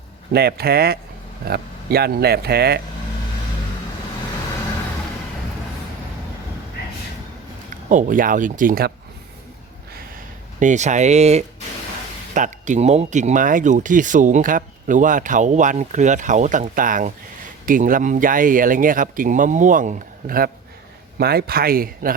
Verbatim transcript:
แหนบแท้ครับยันแหนบแท้โอ้ยาวจริงๆครับนี่ใช้ตัดกิ่งมงกิ่งไม้อยู่ที่สูงครับหรือว่าเถาวัลย์เครือเถาต่างๆกิ่งลำไยอะไรเงี้ยครับกิ่งมะม่วงนะครับไม้ไผ่นะครับ